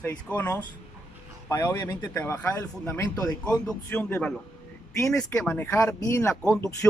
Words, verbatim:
seis conos para obviamente trabajar el fundamento de conducción de balón. Tienes que manejar bien la conducción.